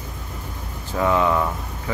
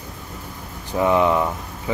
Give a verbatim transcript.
자